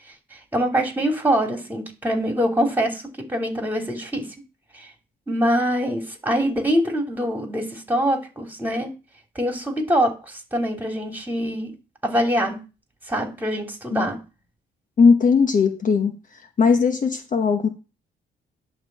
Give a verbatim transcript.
É uma parte meio fora, assim, que pra mim, eu confesso que pra mim também vai ser difícil. Mas aí dentro do, desses tópicos, né, tem os subtópicos também pra gente avaliar, sabe? Pra gente estudar. Entendi, Pri. Mas deixa eu te falar algo.